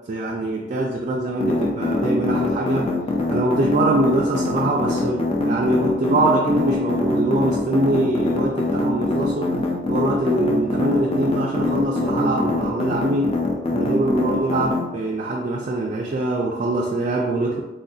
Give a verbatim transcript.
يعني بتاعت ذكريات زمان دي بتبقى دايمًا أحلى حاجة، أنا ما كنتش باهرب من المدرسة الصراحة، بس يعني كنت باقعد أكني مش موجود، اللي هو مستني الوقت بتاعهم يخلصوا، اللي هو الوقت من تمانية ل14:00 ده عشان أخلّص وأروح ألعب مع ولاد عمي، كنا دايمًا بنقعد نلعب لحد مثلًا العشا ونخلّص لعب ونطلع.